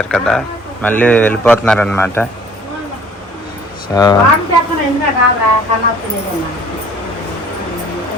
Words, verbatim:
కదా మళ్ళీ వెళ్ళిపోతున్నారు అనమాట. సో